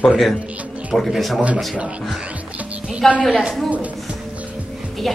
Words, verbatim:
¿Por qué? Porque pensamos demasiado. En cambio las nubes